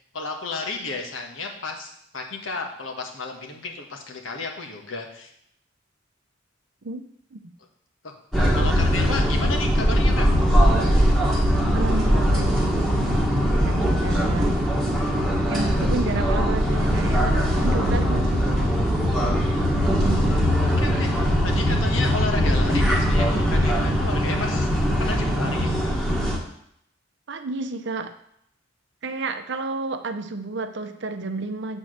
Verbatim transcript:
Kalau aku lari biasanya pas pagi Kak, kalau pas malam ini mungkin kalau pas kali-kali aku yoga. Hmm. Oh, nah, kalau Kak Delma gimana nih kabarnya Kak? Jarang olahraga. Oke, oke. Tadi katanya olahraga lari biasanya bukan ya? Olahraga Mas, pernah juga lari? Pagi sih Kak. Kayak kalau abis subuh atau sekitar jam lima